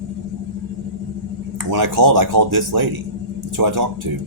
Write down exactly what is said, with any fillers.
When I called, I called this lady. That's who I talked to.